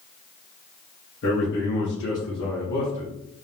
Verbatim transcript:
Everything was just as I had left it.